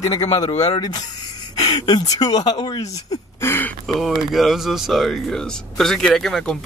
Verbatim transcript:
Tiene que madrugar ahorita in two hours. Oh my god, I'm so sorry, girls. Pero si quería que me acompañe.